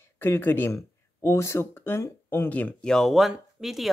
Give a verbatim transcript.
긁그림, 오숙은 옮김, 여원 미디어.